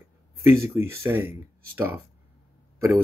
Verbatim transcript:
physically saying stuff, but it was